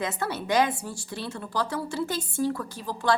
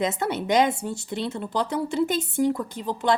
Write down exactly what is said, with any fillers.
dez também, dez, vinte, trinta, não pode ter um trinta e cinco aqui, vou pular